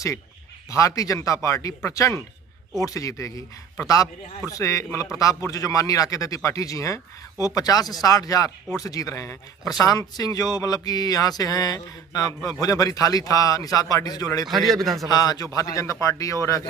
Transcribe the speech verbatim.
Seat Bharatiya Janata party प्रचंड vote से जीतेगी। प्रतापपुर से मतलब प्रतापपुर से जो माननीय राकेश त्रिपाठी जी हैं वो पचास से साठ हज़ार वोट से जीत रहे हैं। प्रशांत सिंह जो मतलब कि यहाँ से हैं, भोजन भरी थाली था, निषाद पार्टी से जो लड़े थे, हाँ, जो भारतीय जनता पार्टी और